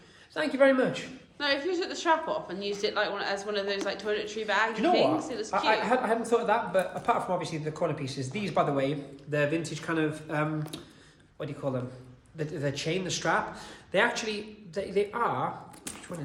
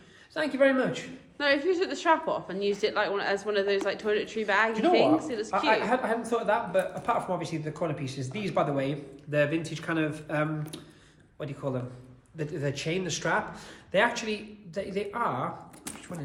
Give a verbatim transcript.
Thank you very much. No, if you took the strap off and used it like one, as one of those like toiletry bags, do you know things, what? It looks cute. I, I, I hadn't thought of that, but apart from obviously the corner pieces, these, by the way, the vintage kind of um, what do you call them? The, the chain, the strap. They actually, they, they are. Which one is